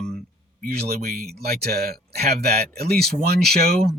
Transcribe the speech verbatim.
Usually we like to have that at least one show